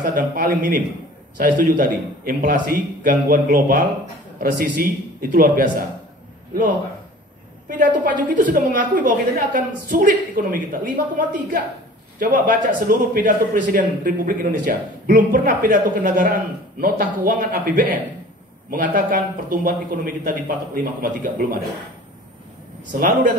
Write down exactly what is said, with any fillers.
dan paling minim. Saya setuju tadi, inflasi, gangguan global, resesi itu luar biasa. Loh, pidato Pak Jokowi itu sudah mengakui bahwa kita ini akan sulit ekonomi kita, lima koma tiga. Coba baca seluruh pidato Presiden Republik Indonesia. Belum pernah pidato kenegaraan nota keuangan A P B N mengatakan pertumbuhan ekonomi kita dipatok lima koma tiga, belum ada. Selalu datang